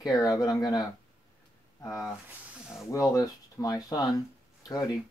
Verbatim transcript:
care of it. I'm going to uh, uh, will this to my son, Cody.